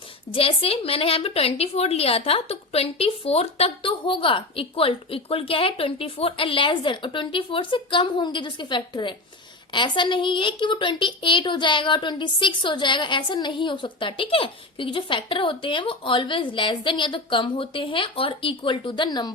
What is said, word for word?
जैसे मैंने यहाँ पे ट्वेंटी फोर लिया था तो ट्वेंटी फोर तक तो होगा, इक्वल इक्वल क्या है twenty four and less than, और ट्वेंटी फोर से कम होंगे जिसके फैक्टर है। ऐसा नहीं है कि वो ट्वेंटी एट हो जाएगा, ट्वेंटी सिक्स हो जाएगा, ऐसा नहीं हो सकता, ठीक है, क्योंकि जो फैक्टर होते हैं वो ऑलवेज लेस देन या तो कम होते हैं और इक्वल टू द नंबर